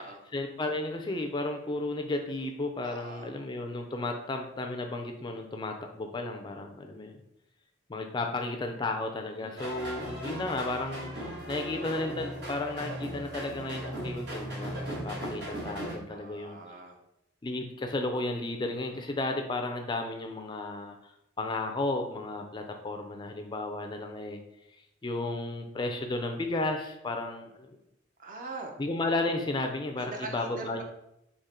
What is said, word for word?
Kasi parang yun kasi, parang puro negatibo, parang alam mo yun, nung tumatam dami nabanggit mo nung tumatakbo pa lang parang alam mo yun, makipagpakitang tao talaga. So, yun na nga parang nakikita na rin tal parang nakikita na talaga ngayon ng kaibigan ko na nagpapakitang tao lang talaga yung lead kasalukuyang leader ngayon. Kasi dati parang ang dami niyang mga pangako, mga plataporma na halimbawa na lang, eh, yung presyo daw ng bigas parang 'di ko maalala yung sinabi niya, parang Pinaka-leader ibababa ba